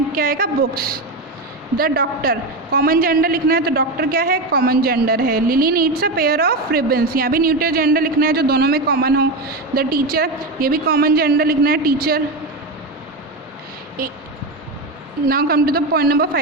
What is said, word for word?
क्या आएगा, books. The doctor, common gender लिखना है तो डॉक्टर क्या है, कॉमन जेंडर है। Lily needs a pair of ribbons, यहाँ भी न्यूट्रल जेंडर लिखना है जो दोनों में कॉमन हो। द टीचर, ये भी कॉमन जेंडर लिखना है, teacher. Now come to the point number five.